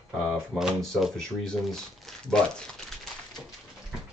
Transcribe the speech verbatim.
uh, for my own selfish reasons. But